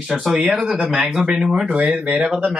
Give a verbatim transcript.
So here the, the maximum bending moment where, wherever the